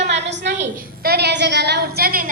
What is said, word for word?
माणूस नाही तर या जगाला ऊर्जा देणार